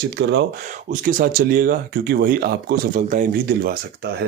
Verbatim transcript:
कर रहा हो उसके साथ चलिएगा, क्योंकि वही आपको सफलताएं भी दिलवा सकता है।